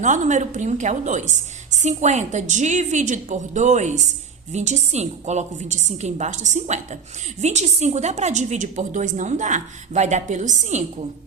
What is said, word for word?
menor número primo, que é o dois. cinquenta dividido por dois, vinte e cinco. Coloco o vinte e cinco embaixo do cinquenta. vinte e cinco dá para dividir por dois? Não dá. Vai dar pelo cinco.